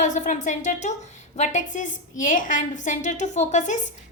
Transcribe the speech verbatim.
Also from center to vertex is A and center to focus is